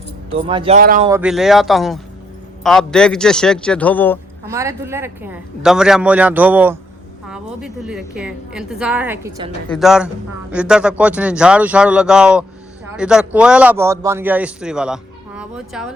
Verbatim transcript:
तो मैं जा रहा हूँ, अभी ले आता हूँ। आप देखजे शेखचे धोवो, हमारे धुले रखे हैं, दमरिया मोलिया धोवो। हाँ वो भी धुली रखे हैं, इंतजार है किचन में। इधर हाँ। इधर तो कुछ नहीं, झाड़ू झाड़ू लगाओ। इधर कोयला बहुत बन गया स्त्री वाला। हाँ वो चावल